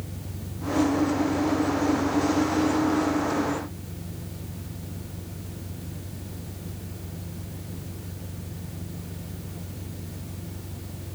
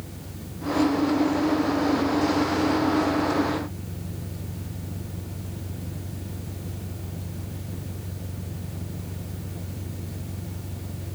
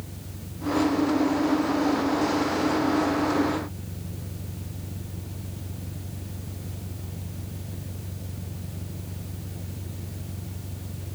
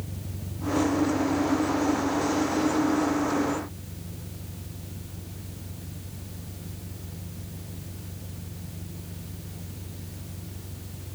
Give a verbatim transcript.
(no speech)